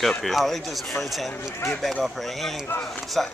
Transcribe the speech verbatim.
up here. Oh, they just afraid to get back up here. He ain't, so